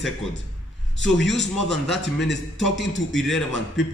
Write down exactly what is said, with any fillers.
seconds. So he used more than thirty minutes talking to irrelevant people.